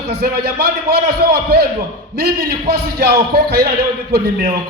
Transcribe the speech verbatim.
Akasema jamani, Bwana sio wapendwa, mimi nilikuwa sijaokoka ila leo ndipo nimeokoka.